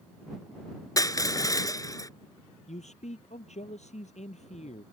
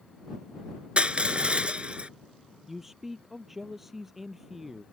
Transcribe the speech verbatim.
You speak of jealousies and fear.